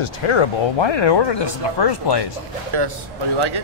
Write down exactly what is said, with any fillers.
This is terrible. Why did I order this in the first place? Yes. Oh, you like it?